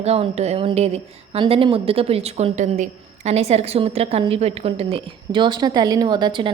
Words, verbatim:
గా ఉంటు ఉండేది అందరినీ ముద్దుగా పిలుచుకుంటుంది అనేసరికి సుమిత్ర కన్నులు పెట్టుకుంటుంది. జ్యోత్స్న తల్లిని ఓదార్చడానికి